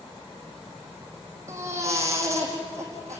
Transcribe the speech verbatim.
(no speech)